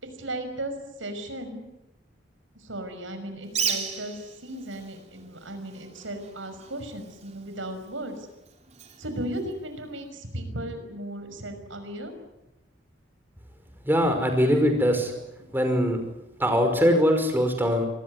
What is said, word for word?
It's like the session, sorry, I mean, it's like the season, it, it- I mean, itself asks questions, you know, without words. So, do you think winter makes people more self aware? Yeah, I believe it does. When the outside world slows down,